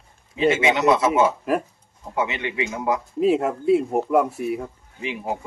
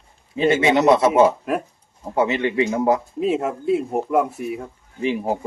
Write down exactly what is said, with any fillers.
มีเล็กวิ่งน้ำบ่ครับพ่อของพ่อมีเล็กวิ่งน้ำบ่มีครับวิ่งหกล่องสี่ครับวิ่งหก